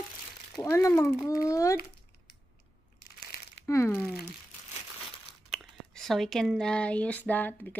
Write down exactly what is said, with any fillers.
Kung ano mag-good. Hmm. So we can uh, use that because